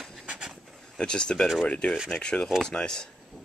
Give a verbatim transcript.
That's just a better way to do it. Make sure the hole's nice.